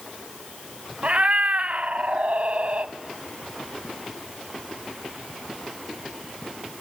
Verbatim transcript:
(no speech)